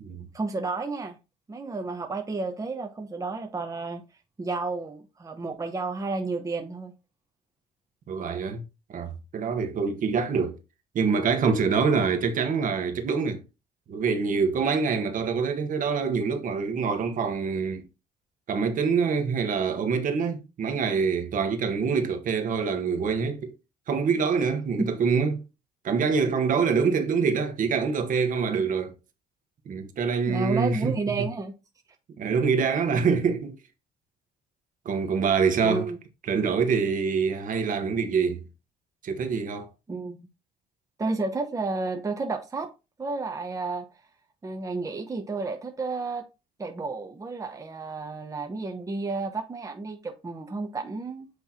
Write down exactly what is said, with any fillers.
Không sợ đói nha. Mấy người mà học i tê là thấy là không sợ đói, là toàn là giàu, một là giàu, hai là nhiều tiền thôi. Đúng vậy á. À, cái đó thì tôi chưa chắc được, nhưng mà cái không sợ đói là chắc chắn là chắc đúng này. Bởi vì nhiều có mấy ngày mà tôi đâu có thấy cái đó đâu. Nhiều lúc mà ngồi trong phòng cầm máy tính ấy, hay là ôm máy tính ấy, mấy ngày toàn chỉ cần muốn ly cà phê thôi là người quen hết, không biết đói nữa, người tập trung ấy. Cảm giác như không đói là đúng thiệt, đúng thiệt đó, chỉ cần uống cà phê không là được rồi. Ừ, cho nên Nào đấy muốn nghỉ đen hả? à, lúc nghỉ đang đó là còn còn bà thì sao, Ừ. rảnh rỗi thì hay làm những việc gì, sở thích gì không? Ừ. Tôi sở thích là tôi thích đọc sách, với lại à, ngày nghỉ thì tôi lại thích à, chạy bộ, với lại à, làm gì đi à, vắt máy ảnh đi chụp phong cảnh